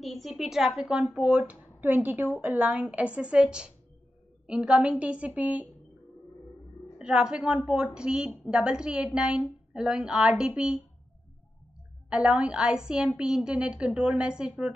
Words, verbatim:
T C P traffic on port twenty-two allowing S S H. Incoming T C P traffic on port three three three eight nine allowing R D P, allowing I C M P Internet Control Message Protocol.